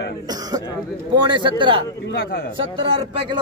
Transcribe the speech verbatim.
पौने सत्रह सत्रह रुपए किलो।